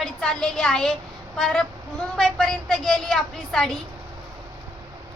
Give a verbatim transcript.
चाललेली आहे पर मुंबई पर्यंत गेली आपली साडी।